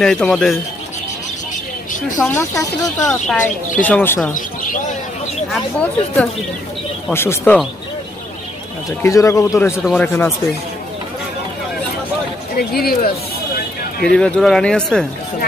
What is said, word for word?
এই তোমাদের সমস্যা ছিল তো তাই। কি সমস্যা? আব্বু অসুস্থ ছিল। অসুস্থ? আচ্ছা, কি জোড়া কবুতর রয়েছে তোমার এখানে আজকে? গিরিবাজ। গিরিবাজ জোড়া রানিং আছে?